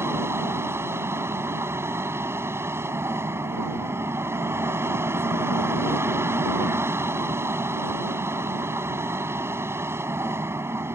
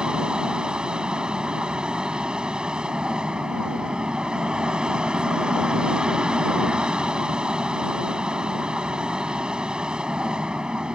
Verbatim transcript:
(no speech)